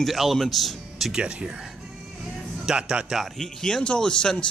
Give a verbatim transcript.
the elements to get here. Dot, dot, dot. He, he ends all his sentences